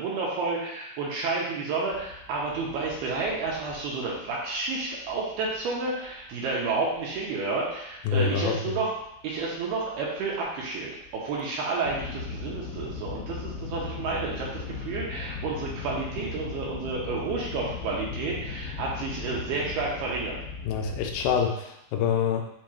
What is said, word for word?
wundervoll und scheint wie die Sonne, aber du beißt rein, erstmal hast du so eine Wachsschicht auf der Zunge, die da überhaupt nicht hingehört. Ja. Äh, ich esse nur noch, ich esse nur noch Äpfel abgeschält, obwohl die Schale eigentlich das Gesündeste ist. Und das ist das, was ich meine. Ich habe das Gefühl, unsere Qualität, unsere, unsere Rohstoffqualität hat sich äh, sehr stark verringert. Na, ist echt schade, aber